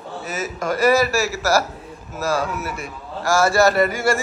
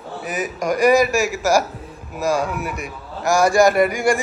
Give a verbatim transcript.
ए ए टेकता ना हुन्ने टेक आ जा डैडी